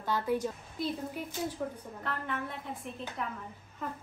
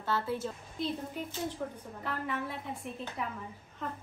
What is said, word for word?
তাতেই যাও। কি তুমি কেক চেঞ্জ করতেছো না? কারণ নাম লেখা আছে, কেকটা আমার।